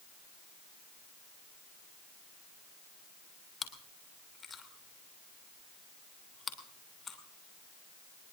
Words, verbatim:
(no speech)